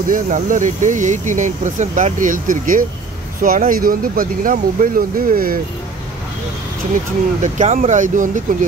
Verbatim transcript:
இது நல்ல rate, eighty nine percent battery health இருக்குது. ஸோ ஆனால் இது வந்து பார்த்திங்கன்னா மொபைல் வந்து சின்ன சின்ன இந்த கேமரா இது வந்து கொஞ்சம்